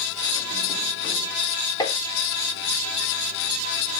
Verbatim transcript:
(no speech)